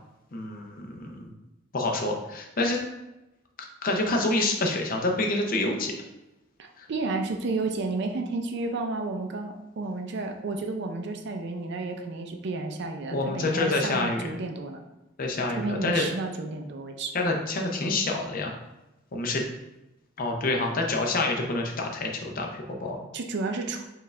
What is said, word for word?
嗯，不好说。但是感觉看综艺是个选项，但不一定是最优解。必然是最优解。你没看天气预报吗？我们刚我们这儿，我觉得我们这儿下雨，你那儿也肯定是必然下雨的。我们在这儿在下雨，九点多了，在下雨了，但是到九点多为止。下的下的挺小的呀。我们是，哦对哈，但只要下雨就不能去打台球、打乒乓球。就主要是出